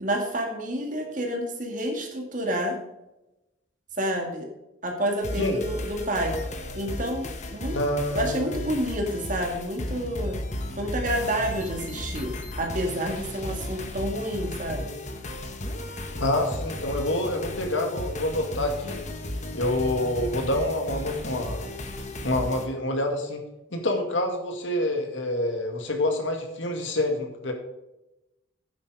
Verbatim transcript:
na família querendo se reestruturar, sabe? Após a perda Sim. do, do pai. Então, muito, eu achei muito bonito, sabe? Muito, muito agradável de assistir, apesar de ser um assunto tão ruim, sabe? Ah, sim, então eu vou, eu vou pegar, vou, vou anotar aqui, eu vou dar uma, uma, uma, uma, uma olhada assim. Então, no caso, você, é, você gosta mais de filmes e séries, né?